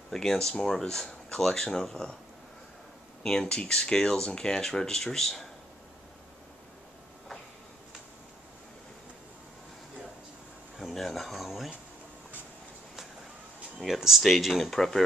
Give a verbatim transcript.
Again, some more of his collection of uh, antique scales and cash registers. Come down the hallway. You got the staging and prep area.